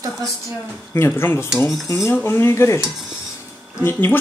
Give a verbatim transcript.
Да постой. Нет, почему постой? Он, он, он не горячий. Не, не будешь